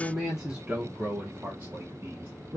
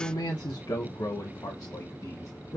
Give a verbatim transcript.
Romances don't grow in parks like these.